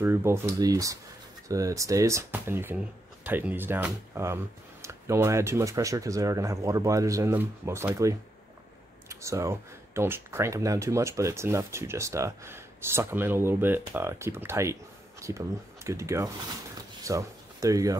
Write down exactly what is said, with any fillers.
through both of these so that it stays, and you can tighten these down. Um, you don't want to add too much pressure because they are going to have water bladders in them, most likely. So don't crank them down too much, but it's enough to just uh, suck them in a little bit, uh, keep them tight, keep them good to go. So there you go.